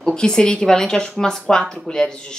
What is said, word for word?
o que seria equivalente, acho que umas quatro colheres de chá.